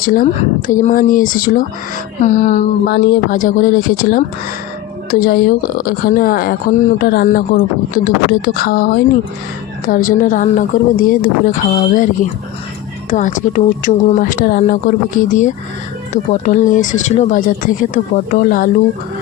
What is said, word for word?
ছিলাম তো যে মা নিয়ে এসেছিলো বানিয়ে ভাজা করে রেখেছিলাম। তো যাই হোক এখানে এখন ওটা রান্না করব। তো দুপুরে তো খাওয়া হয়নি, তার জন্য রান্না করব, দিয়ে দুপুরে খাওয়া হবে আর কি। তো আজকে চুংড়ো মাছটা রান্না করব কি দিয়ে, তো পটল নিয়ে এসেছিলো বাজার থেকে, তো পটল আলু